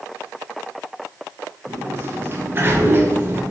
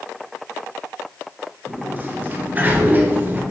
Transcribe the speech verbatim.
(no speech)